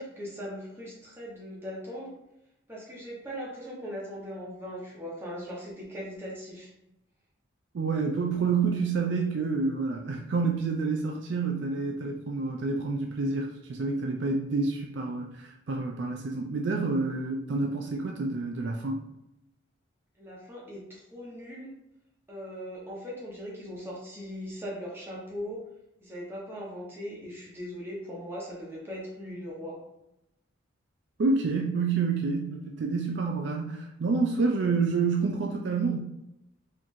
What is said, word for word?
que ça me frustrait de d'attendre parce que j'ai pas l'impression qu'on attendait en vain, tu vois. Enfin, genre, c'était qualitatif. Ouais, pour, pour le coup, tu savais que euh, voilà, quand l'épisode allait sortir, t'allais, t'allais prendre, t'allais prendre du plaisir. Tu savais que t'allais pas être déçu par, euh, par, par la saison. Mais d'ailleurs, euh, t'en as pensé quoi, toi, de, de la fin? La fin est trop nulle. Euh, en fait, on dirait qu'ils ont sorti ça de leur chapeau. Ils savaient pas quoi inventer. Et je suis désolée, pour moi, ça devait pas être lui le roi. Ok, ok, ok. T'es déçu par Bran. Non, en soi, je, je, je comprends totalement.